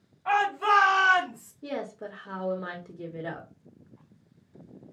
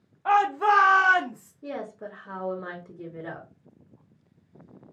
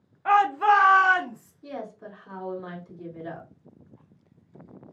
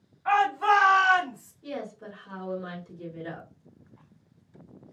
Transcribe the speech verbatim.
Advance! Yes, but how am I to give it up?